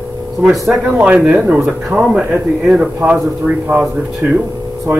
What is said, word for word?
So my second line then, there was a comma at the end of positive three, positive two. So I